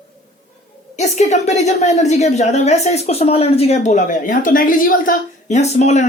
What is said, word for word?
इसके कंपैरिजन में energy gap ज्यादा, वैसे इसको स्मॉल एनर्जी गैप बोला गया। यहाँ तो नेग्लिजिबल था, यहाँ स्मॉल